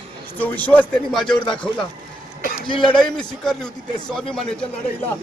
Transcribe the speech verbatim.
जो विश्वास त्यांनी माझ्यावर दाखवला, जी लढाई मी स्वीकारली होती त्या स्वाभिमानाच्या लढाईला